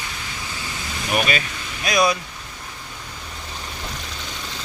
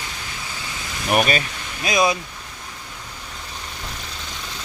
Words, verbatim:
Okay. Ngayon,